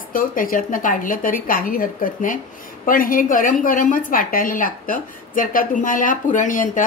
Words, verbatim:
असतो त्याच्यातनं काढलं तरी काही हरकत नाही, पण हे गरम गरमच वाटायला लागतं. जर का तुम्हाला पुरण यंत्रात